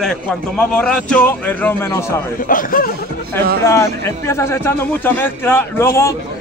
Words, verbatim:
Cuanto más borracho, el ron menos sabe. En plan, empiezas echando mucha mezcla, luego